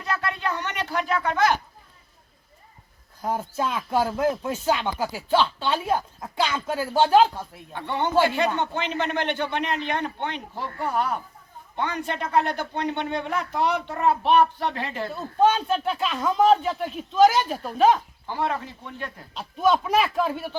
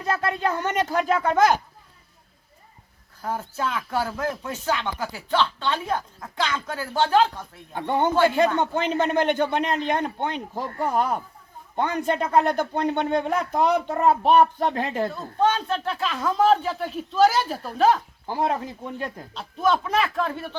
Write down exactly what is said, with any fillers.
खर्चा करिए हमने खर्चा करबे खर्चा करबे पैसा में कते चहटा लिया आ काम करे बाजार खसैया गहूम के खेत में पानी बनबे ले जो बना लिया न पानी खूब कह पाँच सौ टका ले तो पानी बनबे वाला तब तोरा बाप से भेंट है तो पाँच सौ टका हमार जते कि तोरे जतो ना हमार अखनी कोन जते आ तू अपना कर भी तो